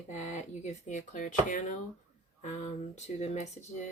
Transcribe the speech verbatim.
that you give me a clear channel um, to the messages